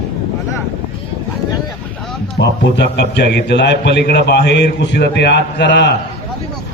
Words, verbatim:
बापूचा कब्जा घेतलेला आहे. पलीकडे बाहेर कुस्ती जाते, आत करा.